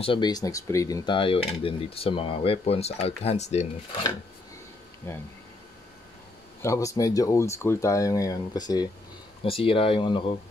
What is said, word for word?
Sa base, nag-spray din tayo, and then dito sa mga weapons, sa alt hands din. Yan. Tapos medyo old school tayo ngayon kasi nasira yung ano ko,